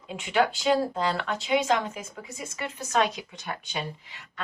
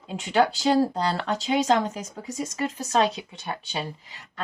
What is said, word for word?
introduction, then I chose amethyst because it's good for psychic protection.